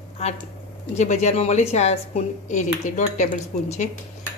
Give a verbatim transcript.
આ જે બજારમાં મળે છે આ સ્પૂન એ રીતે દોઢ ટેબલ સ્પૂન છે